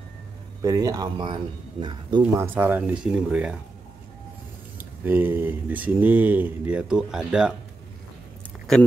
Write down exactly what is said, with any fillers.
berinya aman. Nah, tuh masalah di sini bro ya. Nih, di sini dia tuh ada